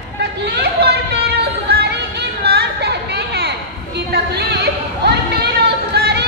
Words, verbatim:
तकलीफ और बेरोजगारी की मार सहते हैं कि तकलीफ और बेरोजगारी